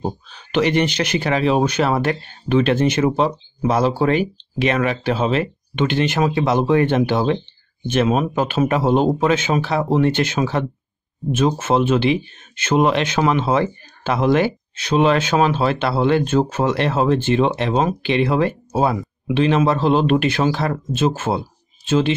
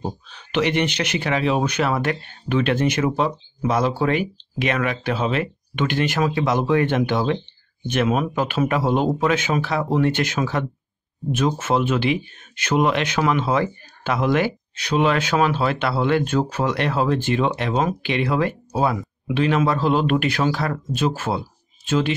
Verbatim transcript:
তো এই জিনিসটা শেখার আগে অবশ্যই আমাদের দুইটা জিনিসের উপর ভালো করেই জ্ঞান রাখতে হবে। দুটি জিনিস আমাকে ভালো করে জানতে হবে। যেমন প্রথমটা হলো উপরের সংখ্যা ও নিচের সংখ্যা যোগফল যদি ষোলো এর সমান হয় তাহলে ষোলো এর সমান হয় তাহলে যোগফল এ হবে জিরো এবং ক্যারি হবে ওয়ান। দুই নম্বর হলো দুটি সংখ্যার যোগফল যদি